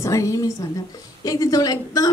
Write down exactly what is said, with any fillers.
सही मिस भन्दा एक दिन तपाईँलाई एकदम